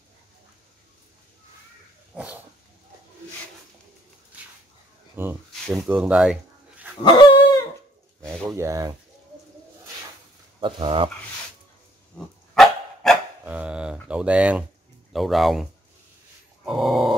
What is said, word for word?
Ừ, kim cương đây, mẹ gấu vàng, bách hợp, à, đậu đen, đậu rồng.